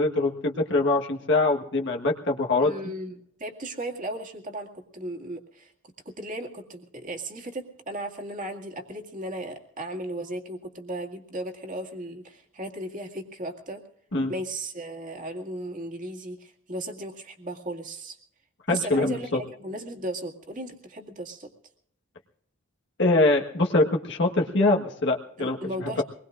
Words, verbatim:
تر تذاكري أربعة وعشرين ساعة وبتنامي على المكتب وحوارات دي؟ إمم، تعبت شوية في الأول عشان طبعًا كنت م كنت كنت اللي هي كنت السنين اللي فاتت أنا عارفة إن أنا عندي الability إن أنا أعمل وأذاكر، وكنت باجيب درجات حلوة أوي في الحاجات اللي فيها فكر أكتر، إمم. ماس، علوم، إنجليزي، الدراسات دي ما كنتش باحبها خالص. ما بس حدش أنا كان عايزة بيحب أقول لك حاجة الدراسات. بمناسبة الدراسات، قُل لي أنت كنت بتحب الدراسات؟ آآ بُصّي، أنا كنت شاطر فيها بس لأ، أنا ما ال كنتش الموضوع باحبها.